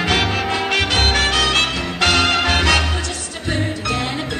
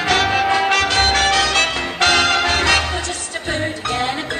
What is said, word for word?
Just a bird again, a bird.